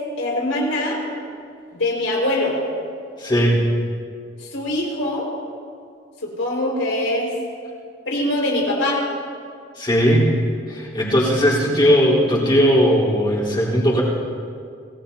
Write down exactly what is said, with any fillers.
hermana de mi abuelo. Sí. Su hijo, supongo que es primo de mi papá. Sí. Entonces es tu tío, tu tío el segundo grado.